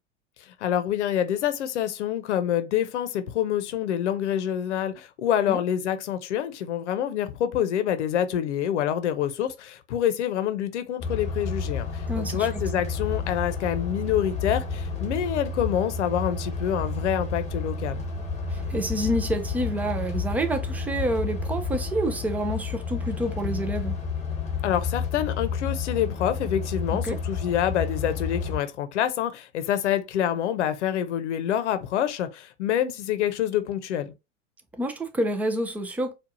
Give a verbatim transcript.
Alors oui, hein, il y a des associations comme euh, Défense et Promotion des langues régionales ou alors Mmh. les Accentués hein, qui vont vraiment venir proposer bah, des ateliers ou alors des ressources pour essayer vraiment de lutter contre les préjugés, hein. Ah, Donc tu c'est vois, ces chouette. actions, elles restent quand même minoritaires, mais elles commencent à avoir un petit peu un vrai impact local. Et ces initiatives-là, elles arrivent à toucher, heu, les profs aussi ou c'est vraiment surtout plutôt pour les élèves? Alors certaines incluent aussi les profs, effectivement, OK. surtout via bah, des ateliers qui vont être en classe, hein, et ça, ça aide clairement bah, à faire évoluer leur approche, même si c'est quelque chose de ponctuel. Moi, je trouve que les réseaux sociaux